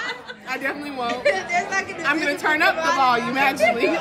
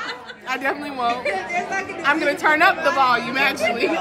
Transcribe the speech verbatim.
I definitely won't. I'm gonna turn up the volume actually.